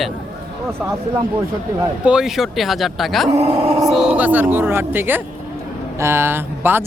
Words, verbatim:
পঁয়ষট্টি হাজার টাকা চৌগাছার গরুর হাট থেকে।